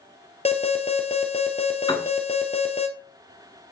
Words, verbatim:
(no speech)